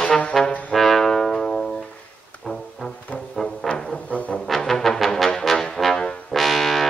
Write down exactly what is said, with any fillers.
(no speech)